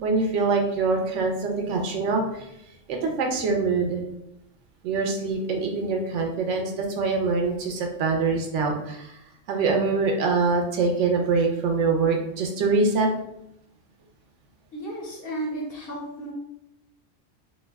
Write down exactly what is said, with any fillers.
When you feel like you're constantly catching up, it affects your mood, your sleep, and even your confidence. That's why I'm learning to set boundaries now. Have you ever uh, taken a break from your work just to reset?